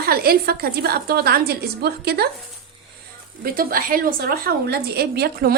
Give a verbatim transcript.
ايه الفاكهه دي بقى بتقعد عندي الاسبوع كده، بتبقى حلوه صراحه، وولادي ايه بياكلوا